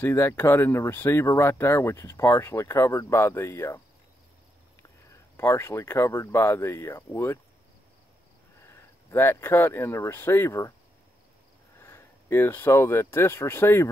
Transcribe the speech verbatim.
See that cut in the receiver right there, which is partially covered by the uh, partially covered by the uh, wood? That cut in the receiver is so that this receiver